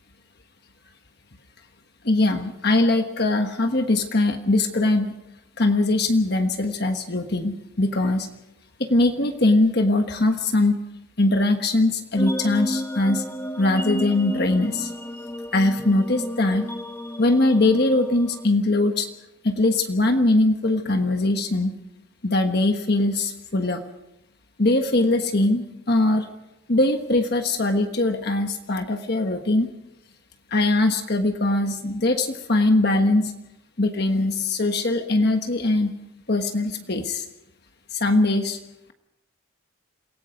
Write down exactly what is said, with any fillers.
Yeah, I like uh, how you descri- describe conversations themselves as routine because it make me think about how some interactions recharge us rather than drain us. I have noticed that when my daily routines includes at least one meaningful conversation, the day feels fuller. Do you feel the same or do you prefer solitude as part of your routine? I ask because there's a fine balance between social energy and personal space. Some days